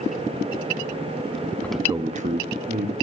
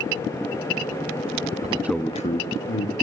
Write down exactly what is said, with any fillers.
Go to